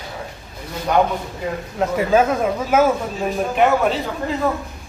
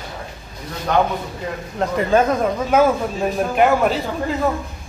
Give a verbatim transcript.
Andábamos, las tenazas andamos en el mercado marisco, hijo.